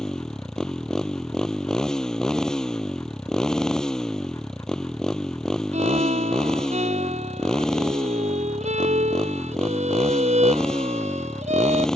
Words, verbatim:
(no speech)